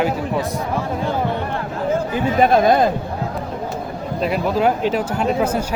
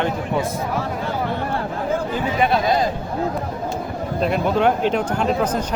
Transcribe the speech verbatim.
দেখেন বন্ধুরা, এটা হচ্ছে হান্ড্রেড পার্সেন্ট